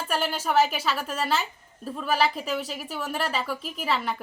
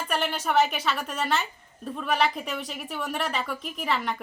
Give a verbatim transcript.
চ্যানেলে সবাইকে স্বাগত জানাই। দুপুরবেলা খেতে বসে গেছি বন্ধুরা, দেখো কি কি রান্না